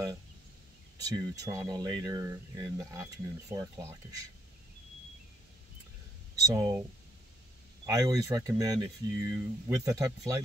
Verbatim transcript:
to Toronto later in the afternoon, four o'clock-ish. So I always recommend, if you, with the type of flight